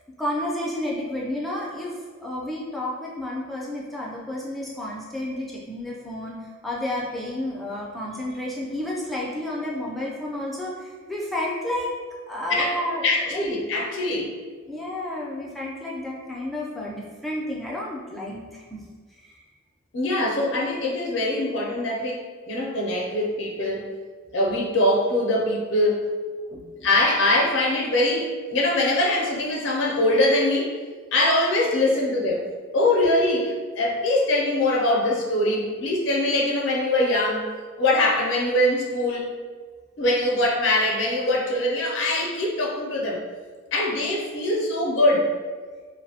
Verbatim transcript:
Conversation etiquette, you know, if uh, we talk with one person, if the other person is constantly checking their phone, or they are paying uh, concentration even slightly on their mobile phone also, we felt like uh, it, Actually, actually, yeah, we felt like that kind of a different thing. I don't like them. yeah. So I mean, it is very important that we, you know, connect with people. Uh, we talk to the people. I I find it very, you know, whenever I'm sitting with someone older than me, I always listen to them. Oh, really? Uh, please tell me more about this story. Please tell me, like, you know, when you were young, what happened when you were in school, when you got married, when you got children. You know, I keep talking to them, and they feel so good.